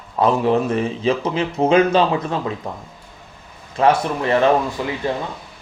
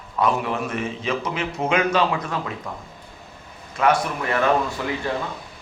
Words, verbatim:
அவங்க வந்து எப்பவுமே புகழ்ந்தால் மட்டும்தான் படிப்பாங்க. கிளாஸ் ரூமில் ஏதாவது ஒன்று சொல்லிட்டாங்கன்னா